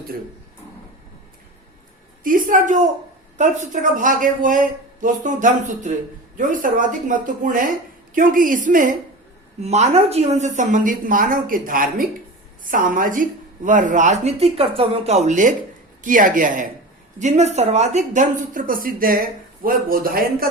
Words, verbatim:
तीसरा जो कल्पसूत्र का भाग है वो है दोस्तों धर्मसूत्र, जो कि सर्वाधिक महत्वपूर्ण है क्योंकि इसमें मानव जीवन से संबंधित मानव के धार्मिक, सामाजिक व राजनीतिक कर्तव्यों का उल्लेख किया गया है। जिनमें सर्वाधिक धर्मसूत्र प्रसिद्ध है वो है बोधायन का